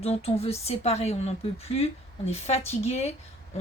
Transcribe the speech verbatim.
dont on veut se séparer, on n'en peut plus, on est fatigué,